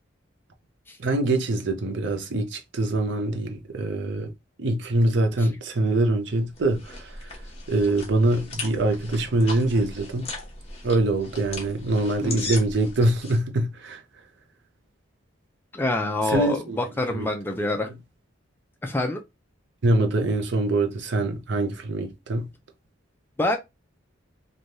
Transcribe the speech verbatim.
Ben geç izledim biraz. İlk çıktığı zaman değil. Ee, ilk filmi zaten seneler önceydi de e, bana bir arkadaşım önerince izledim. Öyle oldu yani. Normalde izlemeyecektim. Ya, Sen en o son hangi bakarım filme ben de gittin? bir ara. Efendim? Sinemada en son bu arada sen hangi filme gittin? Ben